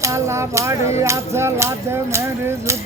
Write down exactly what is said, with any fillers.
পালা বাড়ি আছে লাদে মেরে যুদ্ধ